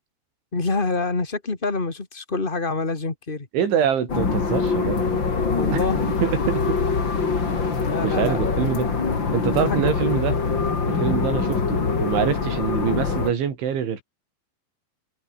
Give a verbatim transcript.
لا لا انا شكلي فعلا ما شفتش كل حاجه عملها جيم كيري. ايه ده يا عم، انت ما بتهزرش يا جدع. والله. لا مش لا عارف لا الفيلم ده. انت كل تعرف ان أنا حاجه. الفيلم ده الفيلم ده انا شفته وما عرفتش ان اللي بيمثل ده جيم كاري غير